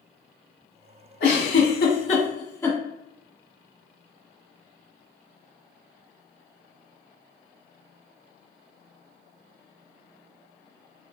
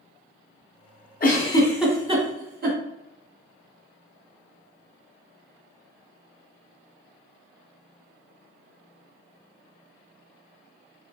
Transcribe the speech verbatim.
(no speech)